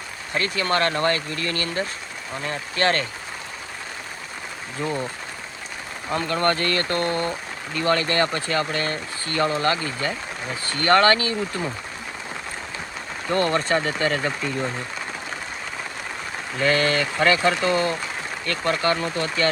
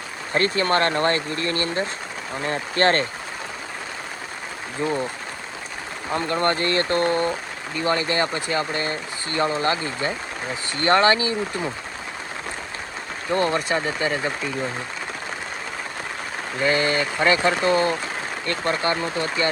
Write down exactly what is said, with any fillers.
ફરીથી અમારા નવા એક વિડીયોની અંદર. અને અત્યારે જુઓ, આમ ગણવા જઈએ તો દિવાળી ગયા પછી આપણે શિયાળો લાગી જ જાય. હવે શિયાળાની ઋતુમાં કેવો વરસાદ અત્યારે ઝપટી રહ્યો છે, એટલે ખરેખર તો એક પ્રકારનું તો અત્યારે